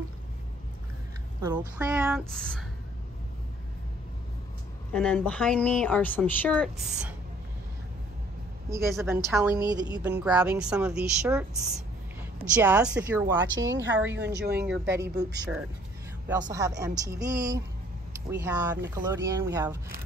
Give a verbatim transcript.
Little plants. And then behind me are some shirts. You guys have been telling me that you've been grabbing some of these shirts. Jess, if you're watching, how are you enjoying your Betty Boop shirt? We also have M T V, we have Nickelodeon, we have